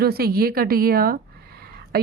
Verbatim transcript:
से ये कट गया।